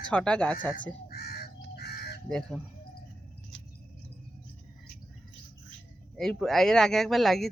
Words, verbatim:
ছটা গাছ আছে দেখুন। এই এর আগে একবার লাগিয়ে